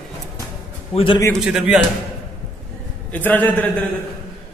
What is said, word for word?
वो इधर भी है कुछ, इधर भी आ जा, इधर आ जा, इधर इधर इधर